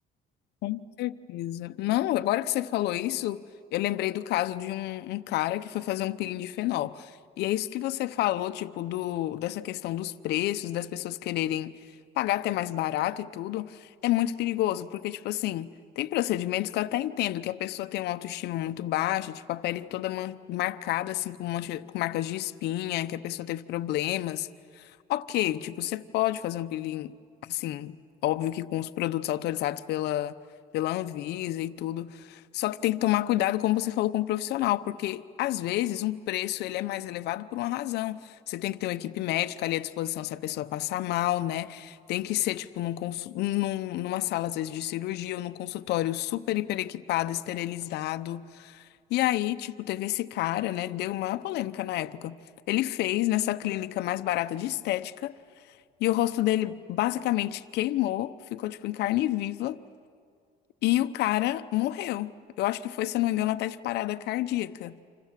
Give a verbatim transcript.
Com certeza. Não, agora que você falou isso, eu lembrei do caso de um, um cara que foi fazer um peeling de fenol. E é isso que você falou, tipo, do, dessa questão dos preços, das pessoas quererem pagar até mais barato e tudo, é muito perigoso, porque, tipo assim, tem procedimentos que eu até entendo que a pessoa tem uma autoestima muito baixa, tipo, a pele toda man- marcada, assim, com, mancha- com marcas de espinha, que a pessoa teve problemas. Ok, tipo, você pode fazer um peeling, assim, óbvio que com os produtos autorizados pela, pela Anvisa e tudo. Só que tem que tomar cuidado, como você falou, com o profissional, porque às vezes um preço ele é mais elevado por uma razão. Você tem que ter uma equipe médica ali à disposição se a pessoa passar mal, né? Tem que ser, tipo, num, consu- num- numa sala, às vezes, de cirurgia ou num consultório super, hiper equipado, esterilizado. E aí, tipo, teve esse cara, né? Deu uma polêmica na época. Ele fez nessa clínica mais barata de estética e o rosto dele basicamente queimou, ficou tipo em carne viva e o cara morreu. Eu acho que foi, se eu não me engano, até de parada cardíaca.